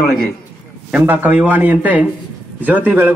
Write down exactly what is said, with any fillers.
ಎಂಬ ಕವಿವಾಣಿಯಂತೆ ಜ್ಯೋತಿ ಬೆಳಗು